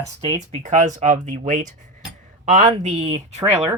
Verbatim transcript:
States because of the weight on the trailer.